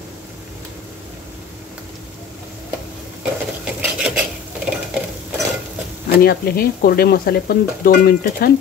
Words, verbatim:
आणि आपले हे कोरडे मसाले पण दोन मिनिटं छान